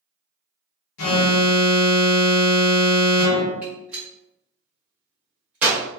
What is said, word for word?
(no speech)